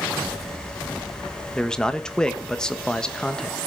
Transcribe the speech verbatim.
There is not a twig, but supplies a contact.